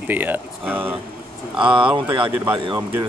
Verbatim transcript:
Be at. Uh, I don't think I get about um getting